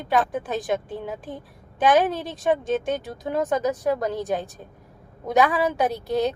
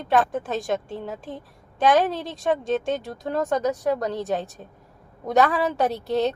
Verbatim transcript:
પ્રાપ્ત થઈ શકતી નથી ત્યારે નિરીક્ષક જે તે જૂથનો સદસ્ય બની જાય છે. ઉદાહરણ તરીકે, એક